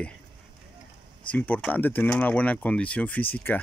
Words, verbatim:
Es importante tener una buena condición física